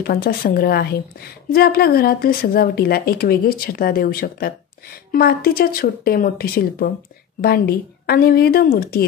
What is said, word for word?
शिल्पांचा संग्रह आहे जे आपल्या घरातील सजावटीला एक वेगळीच छटा देऊ शकतात. मातीच्या छोटे मोठे शिल्प, भांडी आणि विविध मूर्ती